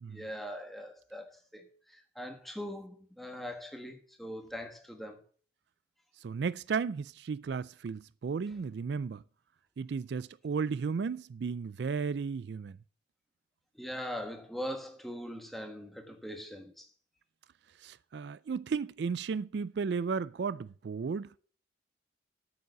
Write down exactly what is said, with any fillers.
Hmm. Yeah, yes, that's the thing. And true, uh, actually. So thanks to them. So next time history class feels boring, remember it is just old humans being very human. Yeah, with worse tools and better patience. Uh, you think ancient people ever got bored?